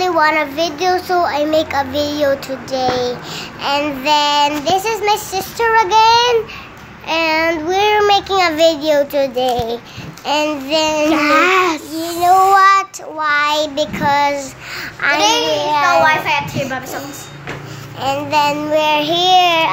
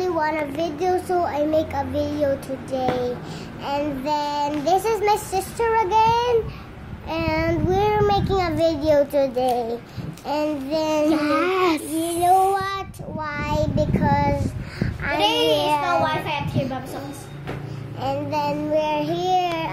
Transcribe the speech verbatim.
I want a video, so I make a video today. And then this is my sister again, and we're making a video today. And then yes. You know what? Why? Because I'm here. Today is the Wi-Fi at T-Bobby Songs. And then we're here.